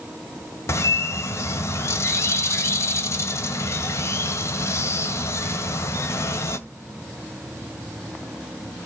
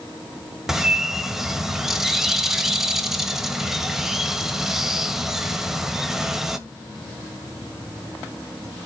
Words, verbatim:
(no speech)